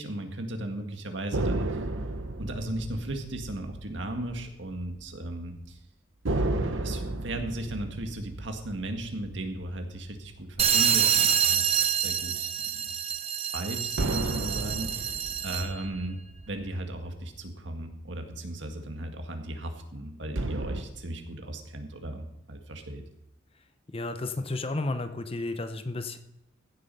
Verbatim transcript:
und man könnte dann möglicherweise dann, und also nicht nur flüchtig, sondern auch dynamisch, und ähm, es werden sich dann natürlich so die passenden Menschen, mit denen du halt dich richtig gut verbindest, sehr gut vibes, sozusagen, ähm, wenn die halt auch auf dich zukommen oder beziehungsweise dann halt auch an die haften, weil ihr euch ziemlich gut auskennt oder halt versteht. Ja, das ist natürlich auch nochmal eine gute Idee, dass ich ein bisschen